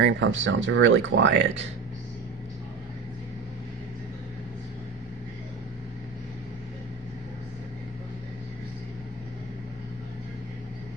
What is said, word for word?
Firing pump sounds really quiet.